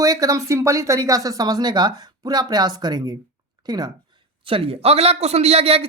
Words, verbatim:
तो एकदम सिंपल ही तरीका से समझने का पूरा प्रयास करेंगे, ठीक ना। चलिए अगला क्वेश्चन दिया गया कि